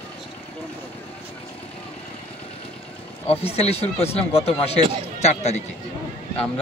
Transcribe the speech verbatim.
Officially শুরু করেছিলাম গত মাসের চার তারিখে। আমরা